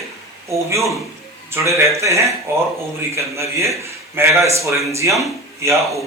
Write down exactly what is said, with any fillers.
ovule जुड़े रहते हैं और ओवरी के अंदर ये मेगा स्पोरेंजियम या